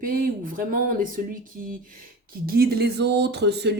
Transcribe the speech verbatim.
où vraiment on est celui qui, qui guide les autres, celui